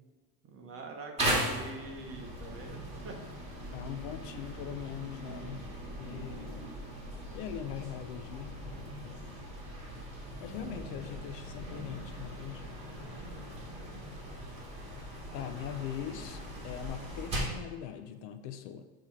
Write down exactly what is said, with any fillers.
Maracanã, tá vendo? É um pontinho pelo menos, né? E, e aí é mais nada hoje, né? Mas realmente as dicas são pertinentes, né? Tá, minha vez é uma personalidade, então, uma pessoa.